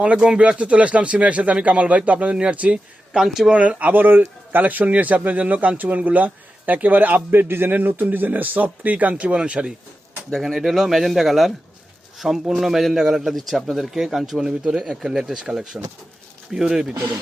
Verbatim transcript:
আসসালামু আলাইকুম, চলে আসলাম সিমের সাথে আমি কামাল ভাই। তো আপনাদের নিয়ে আসছি কাঞ্চিবরণের আবারও কালেকশন নিয়েছি আপনার জন্য। কাঞ্চিবরণগুলা একেবারে আপডেট ডিজাইনের, নতুন ডিজাইনের সফটি কাঞ্চিবরণ শাড়ি। দেখেন এটা হলো ম্যাজেন্ডা কালার, সম্পূর্ণ ম্যাজেন্ডা কালারটা দিচ্ছে আপনাদেরকে কাঞ্চিবরণের ভিতরে, একটা লেটেস্ট কালেকশন পিওরের ভিতরে।